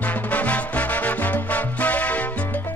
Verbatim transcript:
(no speech)